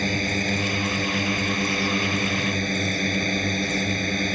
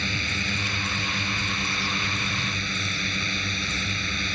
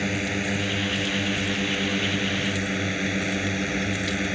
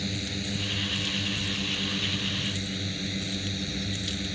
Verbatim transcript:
(no speech)